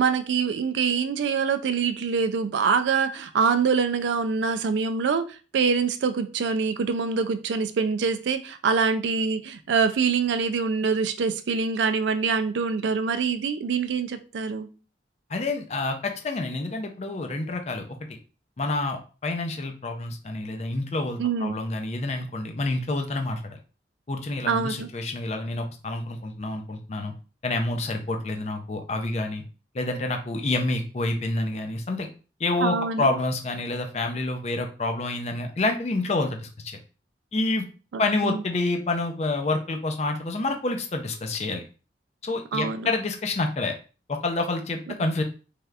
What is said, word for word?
మనకి ఇంక ఏం చేయాలో తెలియట్లేదు. బాగా ఆందోళనగా ఉన్న సమయంలో పేరెంట్స్‌తో కూర్చొని, కుటుంబంతో కూర్చొని స్పెండ్ చేస్తే అలాంటి ఆహ్, ఫీలింగ్ అనేది ఉండదు. స్ట్రెస్ ఫీలింగ్ కానివ్వండి అంటూ ఉంటారు. మరి ఇది దీనికేం చెప్తారు? అదే ఆహ్, ఖచ్చితంగానండి. ఎందుకంటే ఇప్పుడు రెండు రకాలు. ఒకటి మన ఫైనాన్షియల్ ప్రాబ్లమ్స్ కానీ, లేదా ఇంట్లో వాళ్ళతో హ్మ్. ప్రాబ్లమ్ గాని ఏదైనా అనుకోండి, మన ఇంట్లో వాళ్ళతోనే మాట్లాడాలి. కూర్చొని ఇలా ఉంది అవును. సిట్యుయేషన్ ఇలాగ నేను ఒక స్థలం కొనుక్కుంటున్నాం అనుకుంటున్నాను. కానీ అమౌంట్ సరిపోవట్లేదు నాకు. అవి గాని, లేదంటే నాకు ఈఎంఐ ఎక్కువైపోయిందని గాని, సంథింగ్ ఏవో ఒక అవును. ప్రాబ్లమ్స్ గాని, లేదా ఫ్యామిలీలో వేరే ప్రాబ్లమ్ అయిందని గాని, ఇలాంటివి ఇంట్లో వాళ్ళతో డిస్కస్ చేయాలి. ఈ పని ఓకే. ఒత్తిడి, పని వ వర్కుల కోసం ఆటిల కోసం మన కొలీగ్స్‌తో డిస్కస్ చేయాలి. సో, అవును. ఎక్కడ డిస్కషన్ అక్కడే. ఒకళ్ళది ఒకళ్ళకి చెప్తే కన్‌ఫ్యూ